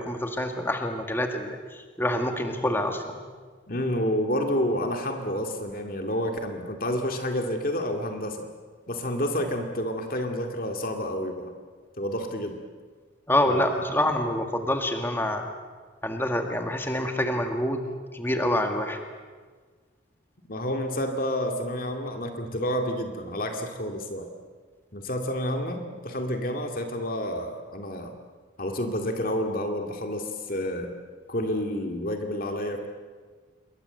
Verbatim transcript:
الكمبيوتر ساينس من احلى المجالات اللي الواحد ممكن يدخلها اصلا. امم وبرضه انا حابه اصلا، يعني اللي هو كان كنت عايز اخش حاجه زي كده او هندسه، بس هندسه كانت تبقى محتاجه مذاكره صعبه قوي بقى، تبقى ضغط جدا. اه لا بصراحه انا ما بفضلش ان انا هندسه، يعني بحس ان هي محتاجه مجهود كبير قوي على الواحد. ما هو من ساعه بقى ثانويه عامه انا كنت لعبي جدا على عكسك خالص بقى. من ساعه ثانويه عامه دخلت الجامعه، ساعتها بقى انا على طول بذاكر اول باول، بخلص آه، كل الواجب اللي عليا